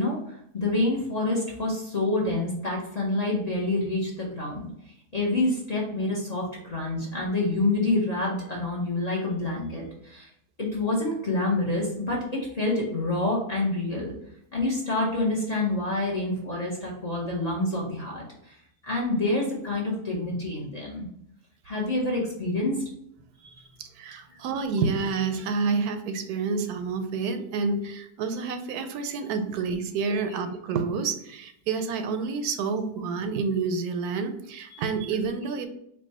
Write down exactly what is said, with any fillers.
You know, the rainforest was so dense that sunlight barely reached the ground. Every step made a soft crunch, and the humidity wrapped around you like a blanket. It wasn't glamorous, but it felt raw and real. And you start to understand why rainforests are called the lungs of the heart. And there's a kind of dignity in them. Have you ever experienced? Oh, yes, I have experienced some of it. And also, have you ever seen a glacier up close? Because I only saw one in New Zealand, and even though it